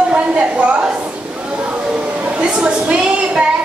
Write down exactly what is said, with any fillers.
When that was? This was way back